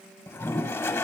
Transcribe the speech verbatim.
(no speech)